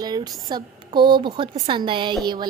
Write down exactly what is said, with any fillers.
सबको बहुत पसंद आया ये वाला।